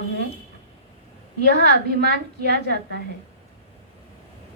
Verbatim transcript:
है, यह अभिमान किया जाता है।